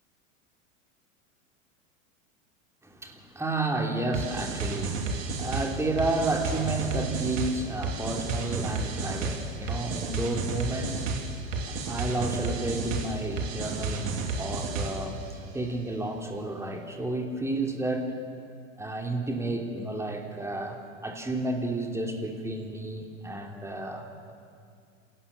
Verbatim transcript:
Ah, yes, actually. Uh, there are achievements that feels uh, personal and private. You know, in those moments, I love celebrating my journaling or uh, taking a long solo ride. So it feels that uh, intimate, you know, like uh, achievement is just between me and uh,